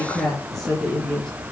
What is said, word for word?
crap, so the idiot.